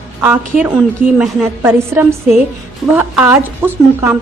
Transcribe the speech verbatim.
आखिर उनकी मेहनत परिश्रम से वह आज उस मुकाम